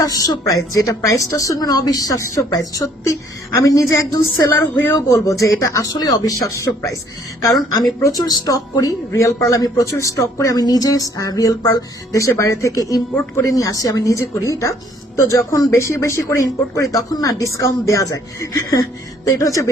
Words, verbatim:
অবিশ্বাস্য প্রাইস, যেটা প্রাইসটা শুনবেন অবিশ্বাস্য প্রাইস। সত্যি আমি নিজে একজন সেলার হয়েও বলবো যে এটা আসলে অবিশ্বাস্য প্রাইস, কারণ আমি প্রচুর স্টক করি রিয়েল পার্ল, আমি প্রচুর স্টক করি, আমি নিজে রিয়েল পার্ল দেশের বাইরে থেকে ইম্পোর্ট করে নিয়ে আসি, আমি নিজে করি এটা। তো যখন বেশি বেশি করে ইম্পোর্ট করি তখন না ডিসকাউন্ট দেওয়া যায়, তো এটা হচ্ছে